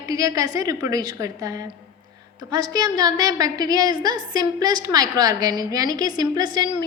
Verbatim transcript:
Bacteria कैसे reproduce करता है। तो फर्स्ट ही हम जानते हैं bacteria is the simplest micro organism, यानी कि सिंपलेस्ट